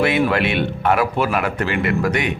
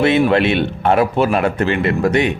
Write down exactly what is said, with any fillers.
சபையின் வழியில் அறப்போர் நடத்த வேண்டும் என்பதே